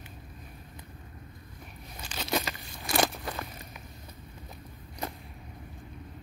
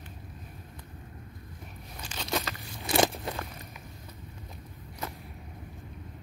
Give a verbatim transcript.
(no speech)